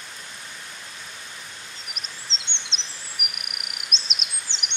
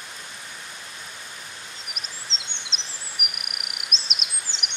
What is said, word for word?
(no speech)